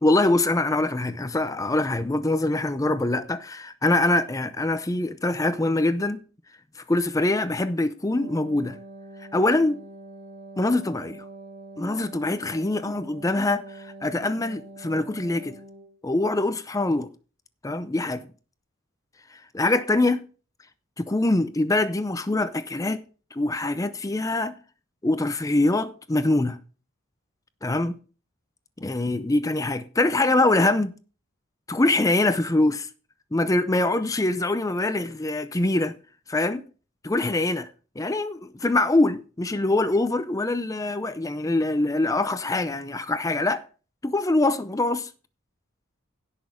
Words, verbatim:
والله بص، انا انا اقول لك على حاجه، انا اقول لك على حاجه بغض النظر ان احنا نجرب ولا لا. انا انا يعني انا في ثلاث حاجات مهمه جدا في كل سفريه بحب تكون موجوده. اولا، مناظر طبيعيه. مناظر طبيعيه تخليني اقعد قدامها، اتامل في ملكوت الله كده، واقعد اقول سبحان الله. تمام، دي حاجه. الحاجه التانيه، تكون البلد دي مشهوره باكلات وحاجات فيها وترفيهيات مجنونه. تمام، يعني دي تاني حاجه. تالت حاجه بقى والاهم، تكون حنينه في الفلوس. ما, ت... ما يقعدش يرزعوني مبالغ كبيره، فاهم؟ تكون حنينه يعني، في المعقول، مش اللي هو الاوفر ولا ال... يعني ال- ال- الارخص حاجه، يعني احقر حاجه، لا، تكون في الوسط متوسط.